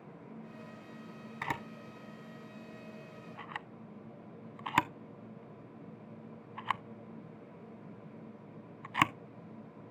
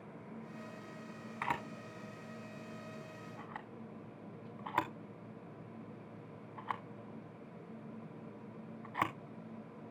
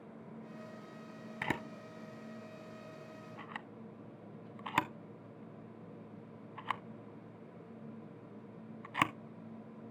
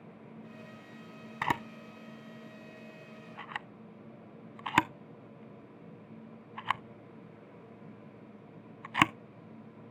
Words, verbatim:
(no speech)